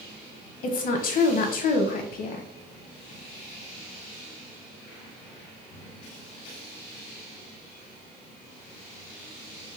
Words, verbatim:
"It's not true, not true," cried Pierre.